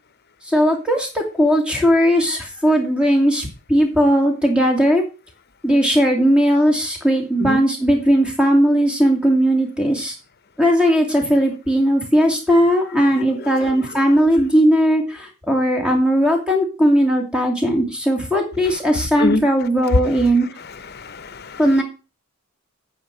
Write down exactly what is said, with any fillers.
So, across the cultures, food brings people together. Their shared meals create bonds between families and communities. Whether it's a Filipino fiesta, an Italian family dinner, or a Moroccan communal pageant, so food plays a Mhm. central role in connecting